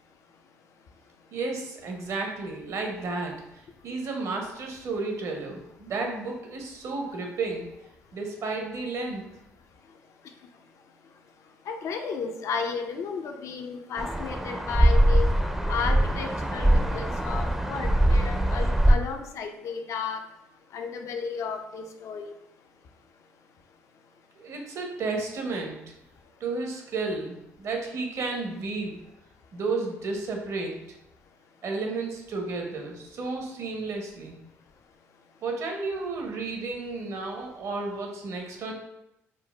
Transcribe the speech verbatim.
Yes, exactly, like that. He's a master storyteller. That book is so gripping, despite the length. It really is. I remember being fascinated by the architectural details of the world uh, al- alongside the dark underbelly of the story. It's a testament to his skill that he can weave those disparate elements together so seamlessly. What are you reading now, or what's next on?